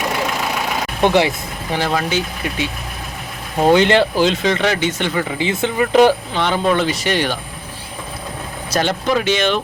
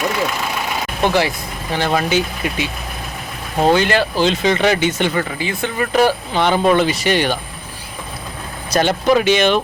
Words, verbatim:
അപ്പോൾ ഗൈസ് അങ്ങനെ വണ്ടി കിട്ടി. Oil oil filter, diesel filter diesel filter മാറുമ്പോൾ ഉള്ള വിഷയം ഇതാണ്. ചിലപ്പോൾ റെഡിയാകും,